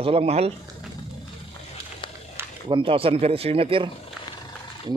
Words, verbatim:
Kaso lang mahal. one thousand per square meter.